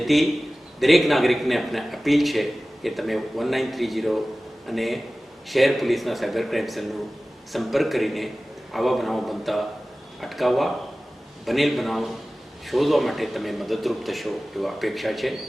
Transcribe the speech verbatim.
તેથી દરેક નાગરિકને આપણે અપીલ છે કે તમે વન નાઇન થ્રી ઝીરો અને શહેર પોલીસના સાયબર ક્રાઇમ સેલનો સંપર્ક કરીને આવા બનાવો બનતા અટકાવવા, બનેલ બનાવ શોધવા માટે તમે મદદરૂપ થશો એવા અપેક્ષા છે.